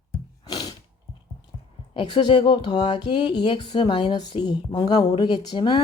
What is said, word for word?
x제곱 더하기 이 엑스 마이너스 이 뭔가 모르겠지만